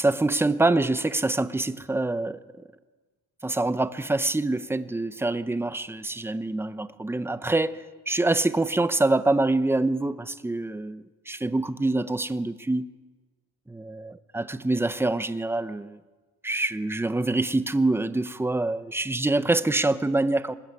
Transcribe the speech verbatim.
ça fonctionne pas, mais je sais que ça simplicitera, heu, enfin, ça rendra plus facile le fait de faire les démarches, heu, si jamais il m'arrive un problème. Après, je suis assez confiant que ça va pas m'arriver à nouveau parce que, heu, je fais beaucoup plus attention depuis, heu, à toutes mes affaires en général, heu, je je revérifie tout, heu, deux fois, heu, je suis je dirais presque que je suis un peu maniaque en